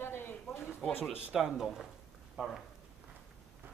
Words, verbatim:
What sort of stand on? Barra.